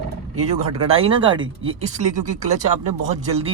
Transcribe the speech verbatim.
ये जो घटघटाई ना गाड़ी, ये इसलिए क्योंकि क्लच आपने बहुत जल्दी